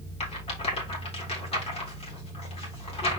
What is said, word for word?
(no speech)